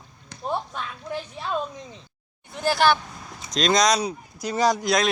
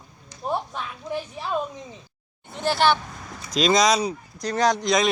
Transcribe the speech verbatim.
โต๊ะสามกูได้เสียองค์นึงนี่สุดเลยครับทีมงานทีมงานเอียง